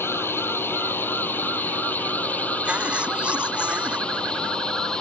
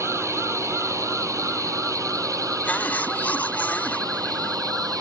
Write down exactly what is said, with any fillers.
(no speech)